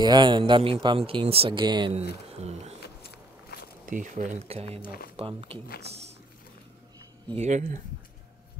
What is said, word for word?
Ayan, ang daming pumpkins again. Hmm. Different kind of pumpkins here.